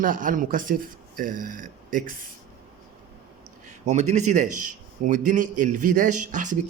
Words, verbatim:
على المكثف اكس، هو مديني سي داش ومديني الفي داش، احسب